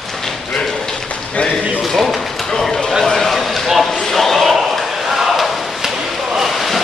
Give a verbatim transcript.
Hey, go. Go.